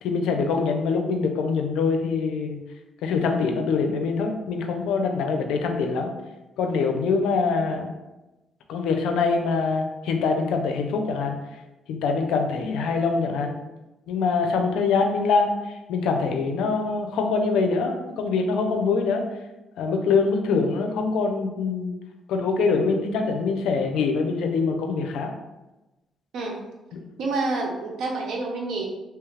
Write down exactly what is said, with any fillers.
thì mình sẽ được công nhận, mà lúc mình được công nhận rồi thì cái sự thăng tiến nó tự đến với mình thôi, mình không có đắn đắn ở vấn đề thăng tiến lắm. Còn nếu như mà công việc sau này mà hiện tại mình cảm thấy hạnh phúc chẳng hạn, hiện tại mình cảm thấy hài lòng chẳng hạn, nhưng mà sau một thời gian mình làm mình cảm thấy nó không còn như vậy nữa, công việc nó không còn vui nữa, à, mức lương mức thưởng nó không còn còn ok đối với mình, thì chắc chắn mình sẽ nghỉ và mình sẽ tìm một công việc khác. Ừm, nhưng mà theo cá nhân của mình nhỉ,